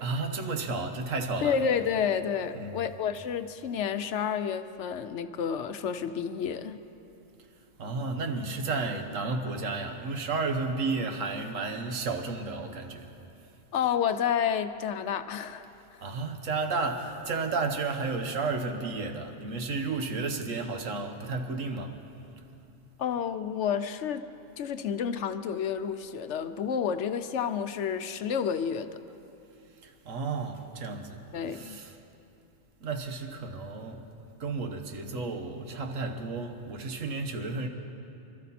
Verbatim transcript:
啊，这么巧，这太巧对对了。对对，我我是去年十二月份那个硕士毕业。啊，那你是在哪个国家呀？因为十二月份毕业还蛮小众的，我感觉。哦，我在加拿大。啊，加拿大，加拿大居然还有十二月份毕业的，你们是入学的时间好像不太固定吗？哦，我是就是挺正常，九月入学的。不过我这个项目是十六个月的。哦，这样子，对。那其实可能跟我的节奏差不太多。我是去年九月份